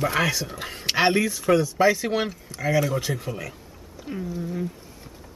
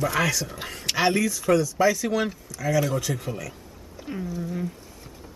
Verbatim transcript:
But I, at least for the spicy one, I gotta go Chick-fil-A. Mm.